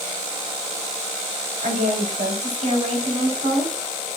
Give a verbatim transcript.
Are you ready to get ready to move home?